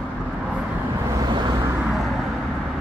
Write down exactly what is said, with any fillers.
(no speech)